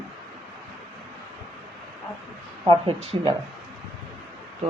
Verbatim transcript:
Perfect সিঙ্গারা। তো